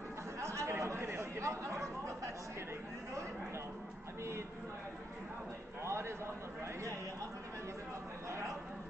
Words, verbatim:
I don't know. I'm kidding. I'm kidding. I'm just kidding. No. I mean, Odd is on the right. Yeah, yeah. I'm talking about the route.